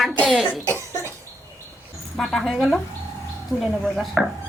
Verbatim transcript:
বাটা হয়ে গেল, তুলে নেবো এবার।